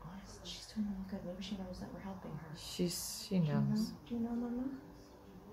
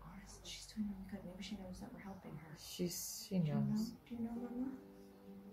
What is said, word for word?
Honestly, she's doing really good. Maybe she knows that we're helping her. She's, she knows. Do you know, do you know Mama?